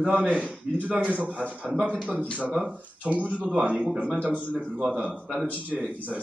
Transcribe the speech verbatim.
그 다음에 민주당에서 반박했던 기사가 정부 주도도 아니고 몇만 장 수준에 불과하다라는 취지의 기사였습니다.